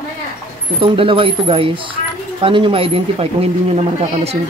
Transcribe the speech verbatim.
Itong dalawa ito guys, paano nyo ma-identify kung hindi nyo naman kakalasin?